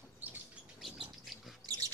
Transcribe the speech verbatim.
(no speech)